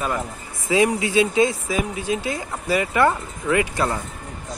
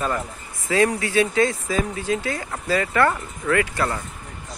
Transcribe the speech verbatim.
colour same ডিজাইনটাই same ডিজাইনটাই আপনার একটা red colour